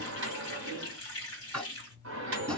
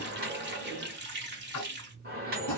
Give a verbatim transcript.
(no speech)